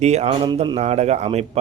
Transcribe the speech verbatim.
தி ஆனந்தன் நாடக அமைப்பாளர்